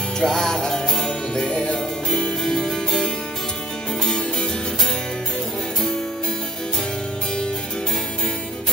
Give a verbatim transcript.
dry land.